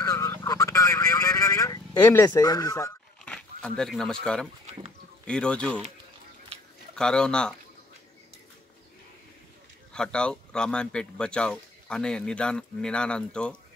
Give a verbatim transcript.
ఏం లేదు సార్, ఏం లేదు సార్. అందరికి నమస్కారం. ఈరోజు కరోనా హటావ్ రామాయంపేట్ బచావ్ అనే నిదాన నినాదంతో